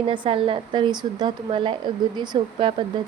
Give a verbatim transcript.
नसाल ना तरीसुद्धा तुम्हाला अगदी सोप्या पद्धतीने